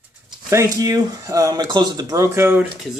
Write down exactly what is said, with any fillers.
Thank you. Uh, I'm going to close with the bro code because